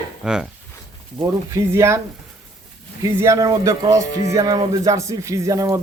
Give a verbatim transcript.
হ্যাঁ গরু ফ্রিজিয়ান, ফ্রিজিয়ানের মধ্যে ক্রস, ফ্রিজিয়ানের মধ্যে জার্সি, ফ্রিজিয়ানের মধ্যে